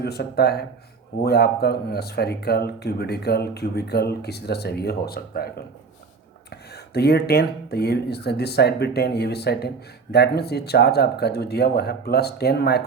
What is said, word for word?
हो सकता है वो आपका स्फेरिकल, क्यूबिडिकल, क्यूबिकल, किसी तरह से भी ये हो सकता है। तो ये टेन, तो ये दिस साइड भी टेन, ये भी साइड टेन, दैट मीन्स ये चार्ज आपका जो दिया हुआ है प्लस टेन माइक्रो